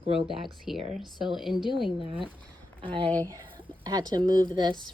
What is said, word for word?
grow bags here. So in doing that, I had to move this